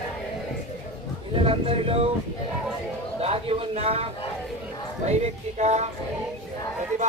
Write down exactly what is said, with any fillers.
పిల్లలందరిలో దాగి ఉన్న వైయక్తిక ప్రతిభ